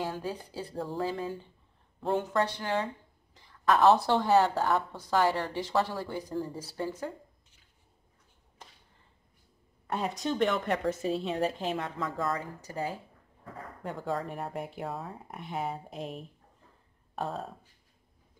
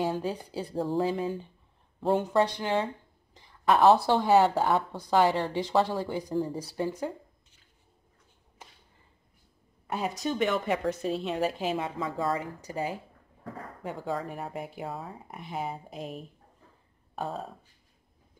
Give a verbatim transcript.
And this is the lemon room freshener. I also have the apple cider dishwasher liquid. It's in the dispenser. I have two bell peppers sitting here that came out of my garden today. We have a garden in our backyard. I have a uh,